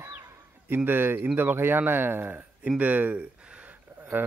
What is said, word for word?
இந்த இந்த வகையான இந்த